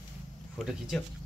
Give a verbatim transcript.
Photo खिच्यो।